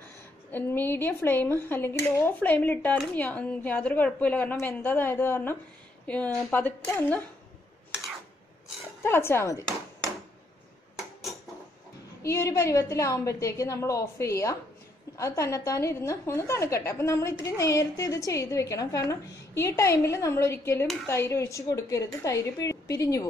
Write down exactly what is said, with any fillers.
Medium flame അല്ലെങ്കിൽ law ഫ്ലെയിമിലിട്ടാലും യാതൊരു കുഴപ്പമില്ല. കാരണം വെന്തതായത് കാരണം പതുക്കെ ഒന്ന് തിളച്ചാൽ മതി. ഈ ഒരു പരുവത്തിലാവുമ്പോഴത്തേക്ക് നമ്മൾ ഓഫ് ചെയ്യുക. അത് തന്നെത്താനെ ഇരുന്ന് ഒന്ന് തണുക്കട്ടെ. അപ്പം നമ്മൾ ഇത്തിരി നേരത്തെ ഇത് ചെയ്ത് വെക്കണം. കാരണം ഈ ടൈമിൽ നമ്മൾ ഒരിക്കലും തൈര് ഒഴിച്ച് കൊടുക്കരുത്, തൈര് പിരിഞ്ഞു പോകും.